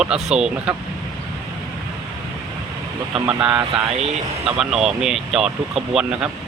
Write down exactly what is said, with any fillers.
รถอโศกนะครับรถธรรมดาสายตะวันออกเนี่ยจอดทุกขบวนนะครับ